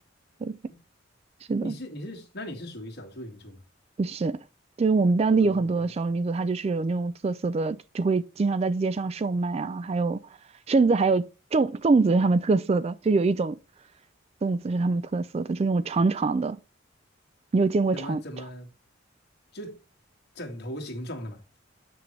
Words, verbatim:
OK，是的，你是你是那你是属于少数民族吗？不是，就是我们当地有很多哦少数民族，它就是有那种特色的，就会经常在街上售卖啊，还有甚至还有粽粽子是他们特色的，就有一种粽子是他们特色的，就那种长长的，你有见过怎么长长？怎么就枕头形状的嘛？